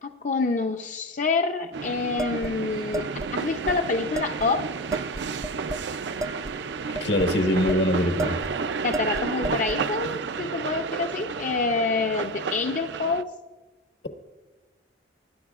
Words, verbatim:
A conocer, em, ¿has visto la película Up? Claro, sí, sí, muy buena película. Cataratas del Paraíso, si se puede decir así. Eh, The Angel Falls.